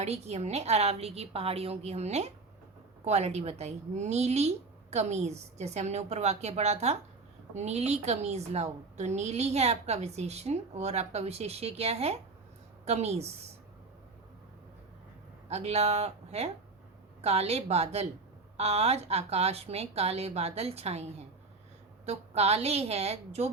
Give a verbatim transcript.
पहाड़ी की हमने अरावली की पहाड़ियों की हमने क्वालिटी बताई। नीली कमीज़, जैसे हमने ऊपर वाक्य पढ़ा था, नीली कमीज़ लाओ, तो नीली है आपका विशेषण और आपका विशेष्य क्या है? कमीज़। अगला है काले बादल, आज आकाश में काले बादल छाए हैं, तो काले है जो